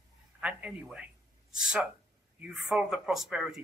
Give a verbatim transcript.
And anyway, so you follow the prosperity